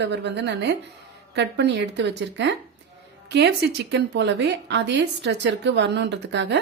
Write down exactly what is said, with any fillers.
Cauliflower வந்து நான் cut பண்ணி எடுத்து வச்சிருக்கேன். கேஎஃப்சி சிக்கன் போலவே அதே ஸ்ட்ரக்சருக்கு வரணுன்றதுக்காக